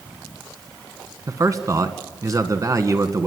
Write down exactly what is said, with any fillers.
The first thought is of the value of the